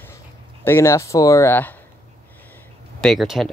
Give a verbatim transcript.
big enough for a bigger tent.